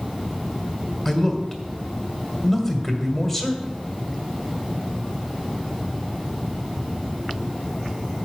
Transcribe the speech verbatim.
I looked. Nothing could be more certain.